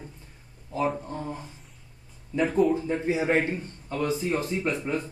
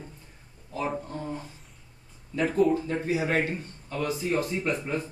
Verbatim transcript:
or uh, that code that we have written in our C or C plus plus,